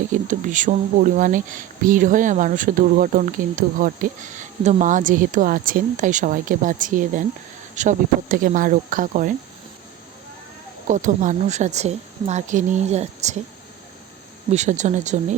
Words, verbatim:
কিন্তু ভীষণ পরিমাণে ভিড় হয় আর মানুষের দুর্ঘটনা কিন্তু ঘটে, কিন্তু মা যেহেতু আছেন তাই সবাইকে বাঁচিয়ে দেন, সব বিপদ থেকে মা রক্ষা করেন। কত মানুষ আছে মাকে নিয়ে যাচ্ছে বিসর্জনের জন্য।